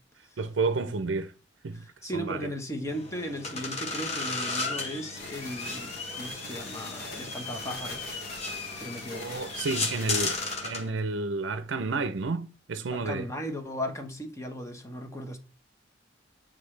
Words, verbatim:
Los puedo confundir, porque Sí, no, son porque en el varios. siguiente, en el siguiente creo que el enemigo es el. ¿Cómo se llama? El espantapájaros, si no me equivoco. Sí, en el, en el Arkham Knight, ¿no? Es uno Arkham de... Knight o Arkham City, algo de eso, no recuerdo.